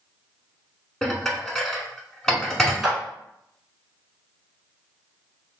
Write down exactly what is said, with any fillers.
(no speech)